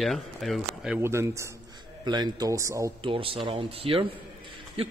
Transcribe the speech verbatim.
Yeah, I, I wouldn't plant those outdoors around here.